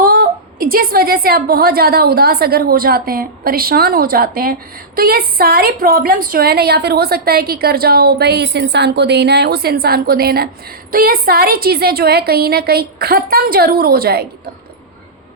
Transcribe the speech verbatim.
तो जिस वजह से आप बहुत ज़्यादा उदास अगर हो जाते हैं, परेशान हो जाते हैं, तो ये सारी प्रॉब्लम्स जो है ना, या फिर हो सकता है कि कर्जा हो, भाई इस इंसान को देना है, उस इंसान को देना है, तो ये सारी चीज़ें जो है कहीं ना कहीं ख़त्म ज़रूर हो जाएगी तब।